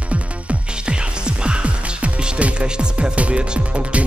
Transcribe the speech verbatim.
Ich dreh aufs Smart. Ich denk rechts perforiert und geh